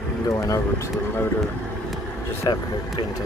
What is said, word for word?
I'm going over to the motor, just happened to bend to